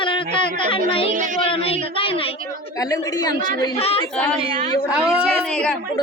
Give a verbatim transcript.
लंगडी आमची होईल.